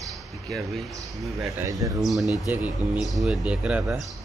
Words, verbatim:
ठीक है, अभी मैं बैठा इधर रूम में नीचे, क्योंकि मीकू देख रहा था